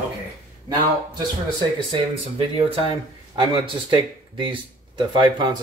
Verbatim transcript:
Okay, now just for the sake of saving some video time, I'm going to just take these, the five pounds of